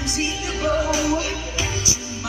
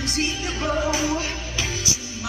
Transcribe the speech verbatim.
See the bow.